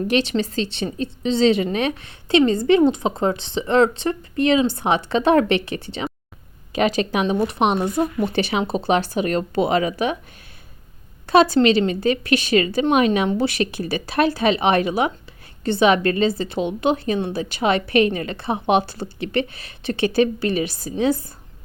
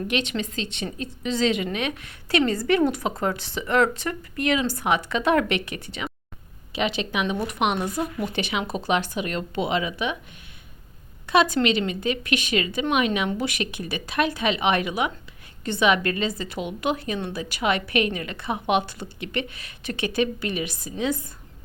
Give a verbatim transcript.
geçmesi için üzerine temiz bir mutfak örtüsü örtüp bir yarım saat kadar bekleteceğim. Gerçekten de mutfağınızı muhteşem kokular sarıyor bu arada. Katmerimi de pişirdim. Aynen bu şekilde tel tel ayrılan güzel bir lezzet oldu. Yanında çay, peynirle kahvaltılık gibi tüketebilirsiniz.